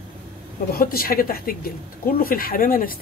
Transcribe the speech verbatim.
ما بحطش حاجه تحت الجلد، كله في الحمامه نفسها.